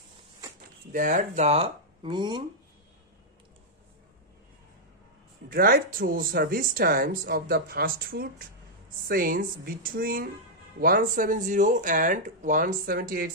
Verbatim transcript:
that the mean drive-through service times of the fast food chains between one seventy and one seventy-eight